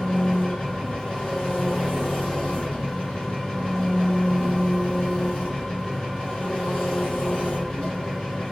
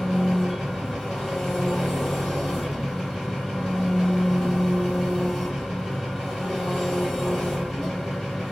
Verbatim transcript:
(no speech)